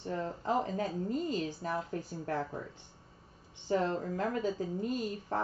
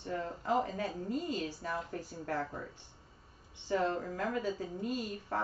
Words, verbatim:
So, oh, and that knee is now facing backwards. So remember that the knee follows